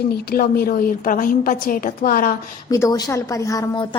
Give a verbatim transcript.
నీటిలో మీరు ప్రవహింపచేయటం ద్వారా మీ దోషాలు పరిహారం అవుతాయి.